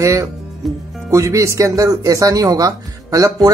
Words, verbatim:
कुछ भी इसके अंदर ऐसा नहीं होगा, मतलब पूरा